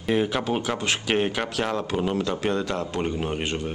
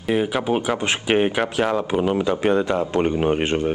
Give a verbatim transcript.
Και κάπου, κάπως και κάποια άλλα προνόμια τα οποία δεν τα πολύ γνωρίζω βέβαια.